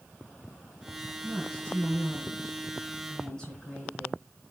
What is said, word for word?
Much to my knowledge, I answered gravely.